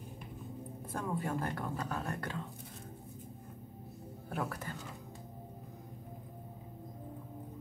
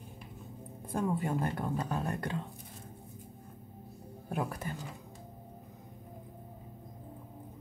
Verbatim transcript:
zamówionego na Allegro rok temu.